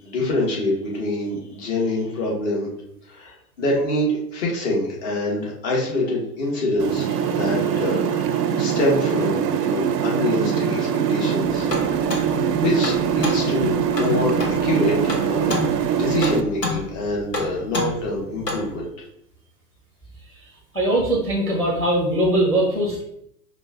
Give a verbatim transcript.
differentiate between genuine problems that need fixing and isolated incidents that uh, stem from unrealistic expectations, which leads to more accurate uh, decision making and uh, long term improvement. I also think about how global workforce